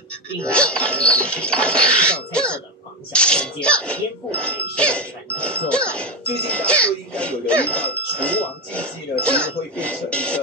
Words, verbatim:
另外，至少制造菜色的方向空间，颠覆美式的传统做法。最近大家都应该有留意到，厨王禁忌呢，其实会变成一个。